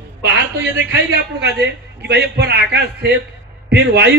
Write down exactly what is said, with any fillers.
बाहर तो ये दिखाई भी आप लोग आज कि भाई ऊपर आकाश से फिर वायु